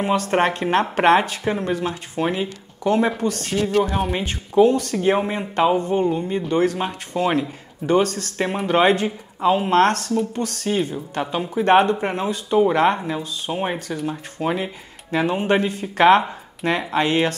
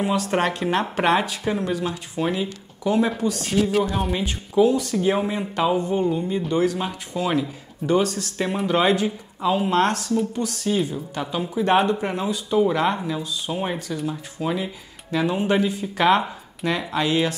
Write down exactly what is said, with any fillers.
mostrar aqui na prática no meu smartphone como é possível realmente conseguir aumentar o volume do smartphone, do sistema Android ao máximo possível, tá? Tome cuidado para não estourar, né, o som aí do seu smartphone, né, não danificar, né, aí a